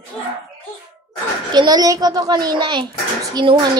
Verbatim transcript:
Kinolay ko to kanina eh. Tapos kinuha niya.